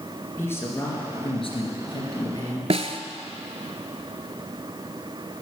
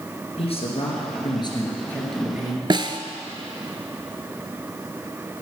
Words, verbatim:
Please allow me to